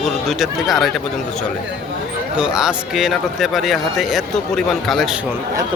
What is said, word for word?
দুইটার থেকে আড়াইটা পর্যন্ত চলে। তো আজকে নাটোর তেপারিয়া হাটে এত পরিমাণ কালেকশন, এত